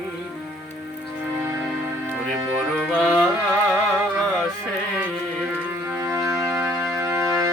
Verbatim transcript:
তোরে বড়